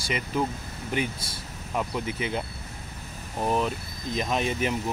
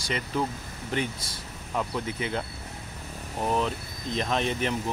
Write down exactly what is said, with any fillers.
सेतु bridge आपको दिखेगा। और यहाँ यदि हम